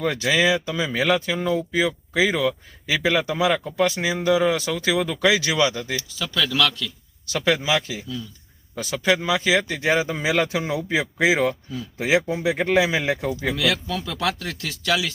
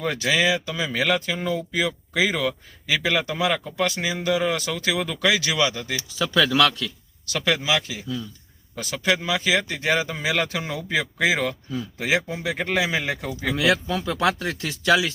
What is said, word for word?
જે તમે મેલાથિયનનો ઉપયોગ કર્યો એ પેલા તમારા કપાસની અંદર સૌથી વધુ કઈ જીવાત હતી? સફેદ માખી. સફેદ માખી. સફેદ માખી હતી ત્યારે તમે મેલાથિયનનો ઉપયોગ કર્યો તો એક પંપે કેટલા એમએલ લેખે ઉપયોગ? એક પંપે પાંત્રીસ થી ચાલીસ